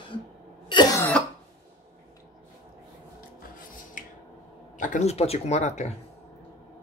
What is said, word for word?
Dacă nu-ți place cum arată,